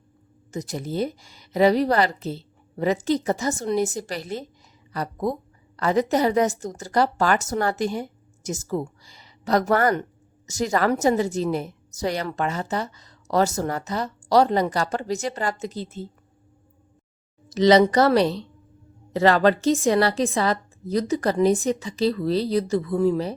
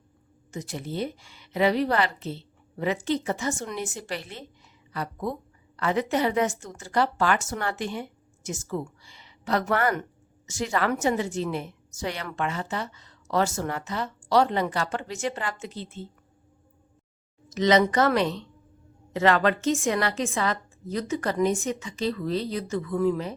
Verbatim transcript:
तो चलिए रविवार के व्रत की कथा सुनने से पहले आपको आदित्य हृदय स्तोत्र का पाठ सुनाते हैं, जिसको भगवान श्री रामचंद्र जी ने स्वयं पढ़ा था और सुना था और लंका पर विजय प्राप्त की थी। लंका में रावण की सेना के साथ युद्ध करने से थके हुए युद्ध भूमि में